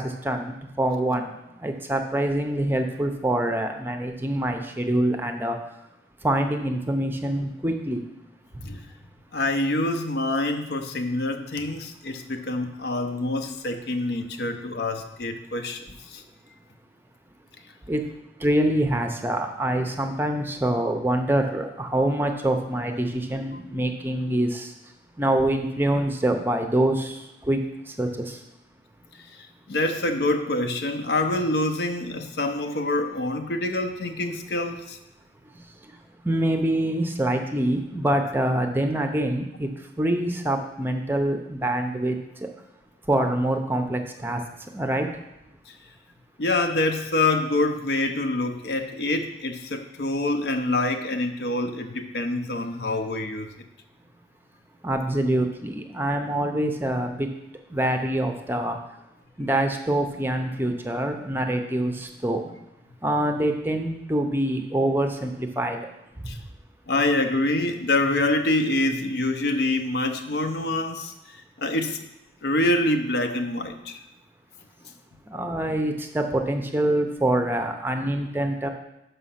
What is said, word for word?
assistant for one. It's surprisingly helpful for uh, managing my schedule and uh, finding information quickly. I use mine for similar things. It's become almost second nature to ask it questions. It really has. Uh, I sometimes uh, wonder how much of my decision making is now influenced uh, by those quick searches. That's a good question. Are we losing some of our own critical thinking skills? Maybe slightly, but uh, then again, it frees up mental bandwidth for more complex tasks, right? Yeah, that's a good way to look at it. It's a tool, and like any tool, it depends on how we use it. Absolutely. I am always a bit wary of the dystopian future narratives, though. Uh, they tend to be oversimplified. I agree. The reality is usually much more nuanced. Uh, it's rarely black and white. Uh, it's the potential for uh, unintended